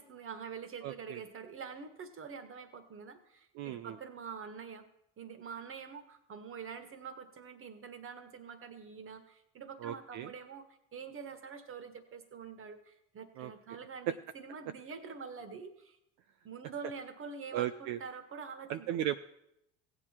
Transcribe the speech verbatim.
కనిపిస్తుంది. ఆహా! వీళ్ళ చేతులు ఓకే. కడిగేస్తాడు. ఇలా అంత స్టోరీ అర్థమైపోతుంది గదా! హ్మ్. ఇటు హ్మ్. పక్కన మా అన్నయ్య. ఇది మా అన్నయ్యేమో అమ్మో! ఇలాంటి సినిమాకొచ్చావేంటి ఇంత నిదానం సినిమాకని ఈయన. ఇటు పక్కన మా ఓకే. తమ్ముడేమో ఏం చేసేస్తాడో స్టోరీ చెప్పేస్తూ ఉంటాడు. ఓకే. రకరకాలుగా అండి. Cinema theatre మళ్ళది. ముందోళ్ళు, ఎనకోళ్ళు ఓకే. ఏమనుకుంటారో కూడా అంటే ఆలోచించరు. మీరెప్